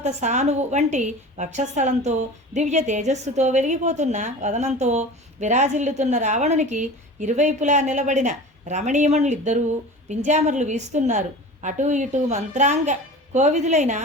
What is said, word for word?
సానువు వంటి వక్షస్థలంతో దివ్య తేజస్సుతో వెలిగిపోతున్న వదనంతో విరాజిల్లుతున్న రావణునికి ఇరువైపులా నిలబడిన రమణీయమణులిద్దరూ పింజామరులు వీస్తున్నారు. అటూ ఇటూ మంత్రాంగ కోవిదులైన